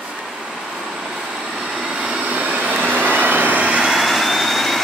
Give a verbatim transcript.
(no speech)